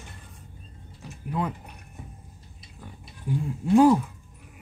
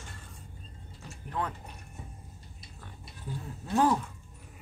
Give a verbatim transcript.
You know what? Move!